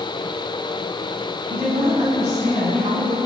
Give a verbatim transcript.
He did not understand how the